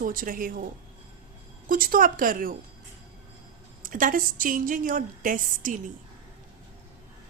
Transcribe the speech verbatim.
सोच रहे हो, कुछ तो आप कर रहे हो, that is changing your destiny.